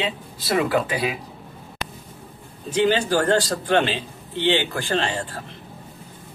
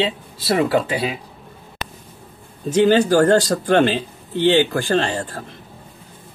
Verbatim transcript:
शुरू करते हैं। जी मेंस दो हज़ार सत्रह में ये क्वेश्चन आया था।